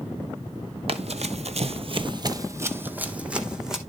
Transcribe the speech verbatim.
(no speech)